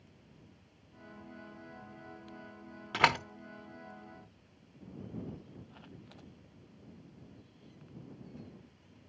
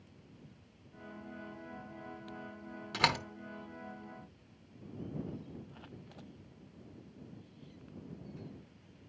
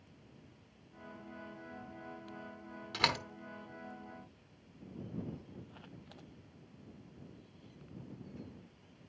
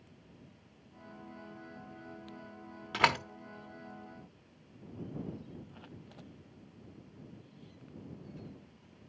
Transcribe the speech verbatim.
(no speech)